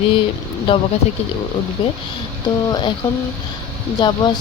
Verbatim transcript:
ডবকা থেকে উঠবে। তো এখন যাবো